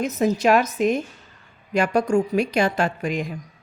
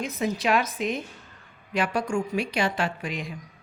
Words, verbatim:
संचार से व्यापक रूप में क्या तात्पर्य है।